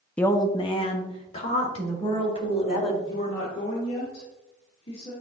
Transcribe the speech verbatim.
The old man talked, and the whirlpool of heaven. "You're not going yet?" he said.